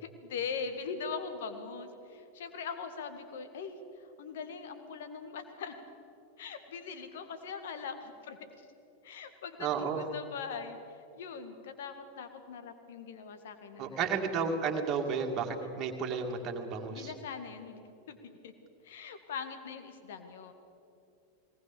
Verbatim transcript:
Hindi, bili daw akong bangus. Siyempre ako sabi ko, "Ay, ang galing ang pula nung mata." Binili ko kasi akala ko fresh. Pagdating ko sa Oo. bahay, yun katakot-takot na wrap yung ginawa sa'kin ng Oh, ay ano nanay daw ko. ano daw ba yun, bakit may pula yung mata nung bangus? Binasa na yun, ibig sabihin pangit na yung isda niyo.